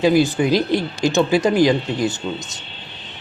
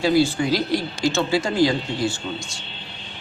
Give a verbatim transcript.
আমি ইউজ করিনি, এই এই টপটাতে আমি ইয়াং পিক ইউজ করেছি।